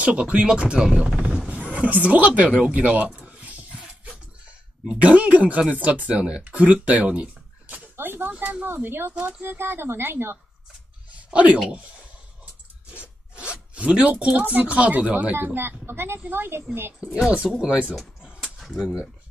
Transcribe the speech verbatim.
とか食いまくってたんだよ。すごかったよね、沖縄。ガンガン金使ってたよね。狂ったように。おいぼんさんもう無料交通カードもないの？あるよ。無料交通カードではないけど。お金すごいですね。いや、すごくないですよ。全然。